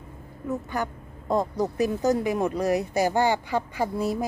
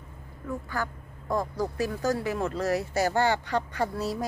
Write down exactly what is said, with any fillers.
ลูกพับออกดกเต็มต้นไปหมดเลยแต่ว่าพับพันธุ์นี้ไม่